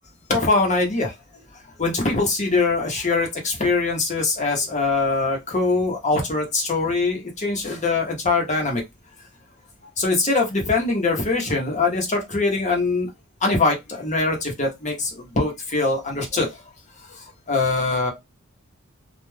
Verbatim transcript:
Profound idea. When two people see their shared experiences as a co-authored story, it changes the entire dynamic. So instead of defending their version, uh, they start creating an unified narrative that makes both feel understood. Uh,